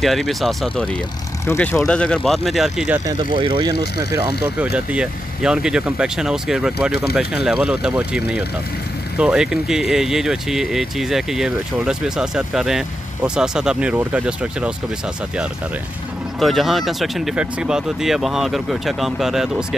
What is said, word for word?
तैयारी भी साथ साथ हो रही है, क्योंकि शोल्डर्स अगर बाद में तैयार किए जाते हैं तो वो इरोजन उसमें फिर आमतौर पे हो जाती है, या उनकी जो कंपैक्शन है उसके रिक्वायर्ड जो कंपैक्शन लेवल होता है वो अचीव नहीं होता। तो एक इनकी ये जो अच्छी चीज़ है कि ये शोल्डर्स भी साथ साथ कर रहे हैं और साथ साथ अपनी रोड का जो स्ट्रक्चर है उसको भी साथ साथ तैयार कर रहे हैं। तो जहाँ कंस्ट्रक्शन डिफेक्ट्स की बात होती है वहाँ अगर कोई अच्छा काम कर रहा है तो उसके